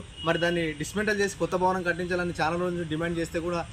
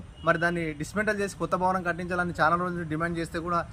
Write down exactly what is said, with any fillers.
మరి దాన్ని డిస్మెంటల్ చేసి కొత్త భవనం కట్టించాలని చాలా రోజులు డిమాండ్ చేస్తే కూడా